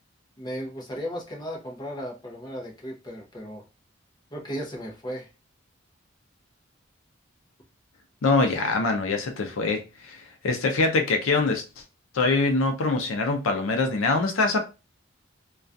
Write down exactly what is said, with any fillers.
Me gustaría más que nada comprar la palomera de Creeper, pero creo que ya se me fue. No, ya, mano, ya se te fue. Este, fíjate que aquí donde estoy no promocionaron palomeras ni nada. ¿Dónde está esa